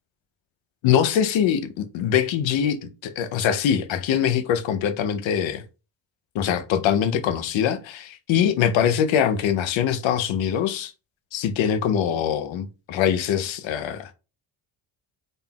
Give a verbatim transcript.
No sé si Becky G, eh, o sea, sí, aquí en México es completamente, o sea, totalmente conocida. Y me parece que aunque nació en Estados Unidos, sí tiene como raíces, eh,